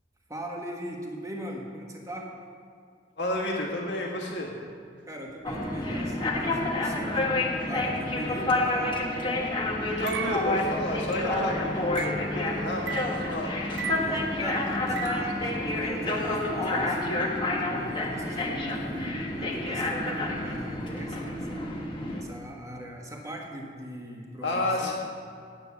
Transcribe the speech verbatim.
Fala, Levi, tudo bem, mano? Como que você tá? Fala, Vitor, tudo bem? E você? Cara, eu tô bem também, graças a Deus. Thank you for flying our meeting today, and we look forward to seeing you all on board again. So, well, thank you, and have a nice day here in Stockholm or at your final destination. Thank you, and good night. Essa área, essa parte de, de programação. Ah,